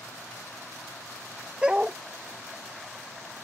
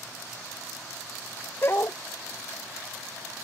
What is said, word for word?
(no speech)